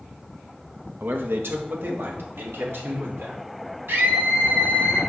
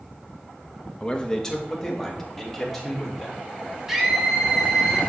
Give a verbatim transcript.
However, they took what they liked and kept him with them.